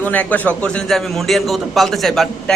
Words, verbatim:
একবার শখ করছিলেন যে আমি মুন্ডিয়ান কবুতর পালতে চাই, বাট